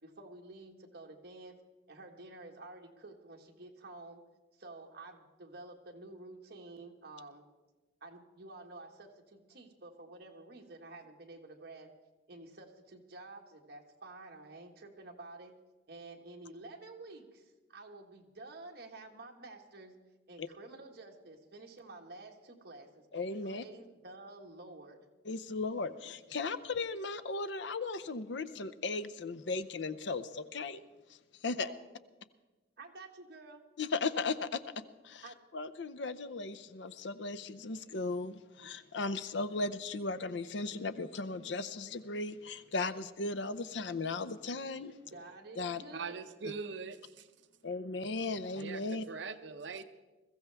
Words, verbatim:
before we leave to go to dance, and her dinner is already cooked when she gets home. So I've developed a new routine. Um, I, you all know I substitute teach, but for whatever reason, I haven't been able to grab any substitute jobs, and that's fine. I ain't tripping about it. And in eleven weeks, I will be done and have my master's in criminal justice, finishing my last two classes. Amen. Praise the Lord. Praise the Lord. Can I put in my order? I want some grits and eggs and bacon and toast, okay? I got you, girl. I- well, congratulations. I'm so glad she's in school. I'm so glad that you are going to be finishing up your criminal justice degree. God is good all the time, and all the time, God is, God, good. God is good. Amen. Amen. Yeah, congratulations.